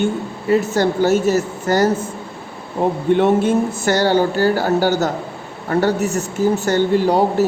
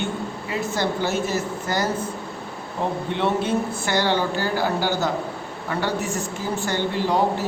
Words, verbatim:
its employees a sense of belonging share allotted under the under this scheme shall be locked in